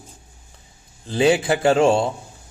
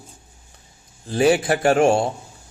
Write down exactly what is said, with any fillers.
ಲೇಖಕರು